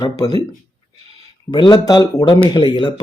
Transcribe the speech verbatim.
பறப்பது, வெள்ளத்தால் உடைமைகளை இழப்பது,